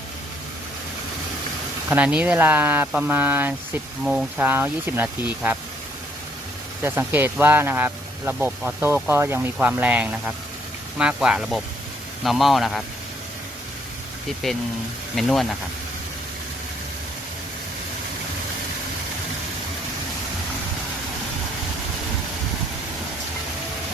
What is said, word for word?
ขณะนี้เวลาประมาณสิบโมงเช้ายี่สิบนาทีครับจะสังเกตว่านะครับระบบออโต้ก็ยังมีความแรงนะครับมากกว่าระบบ normal นะครับที่เป็นแมนนวลนะครับ